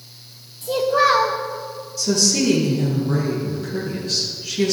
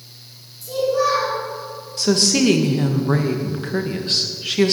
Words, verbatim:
So seeing him brave and courteous, she